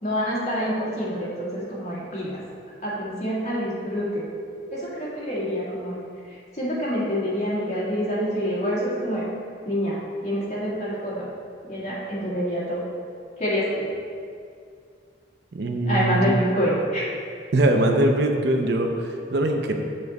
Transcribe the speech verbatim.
no van a estar ahí por siempre, entonces como de pilas, atención al disfrute. Eso creo que le diría como, siento que me entendería a mí que a diez años y le digo eso es como, de, niña, tienes que hacer tal cosa, y ella entendería todo. ¿Qué harías tú? Además del Mm, Bitcoin. Además del Bitcoin, yo también creo.